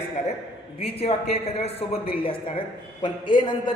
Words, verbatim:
असणार आहेत, बी चे वाक्य एखाद्या वेळेस सोबत दिलेले असणार आहेत, पण ए नंतर